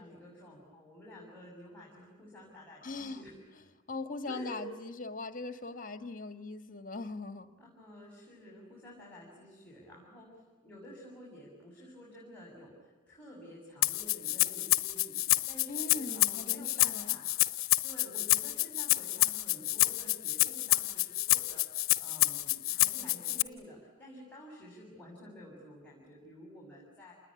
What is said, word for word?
样一个状况，我们两个牛马就是互相打打鸡血。哦，互相打鸡血，哇，这个说法还挺有意思的。呃，是互相打打鸡血，然后有的时候也不是说真的有特别强烈的一个内驱力，但是嗯，呃没有还真是。办法。对，我觉得现在回想很多的决定，当时是做的，嗯，还是蛮幸运的，但是当时是完全没有这种感觉。比如我们在